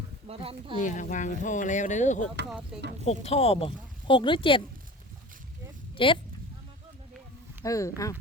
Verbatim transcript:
นี่ค่ะวางท่อแล้วเด้อหกหกท่อบ่หกหรือเจ็ดเจ็ดเออเอา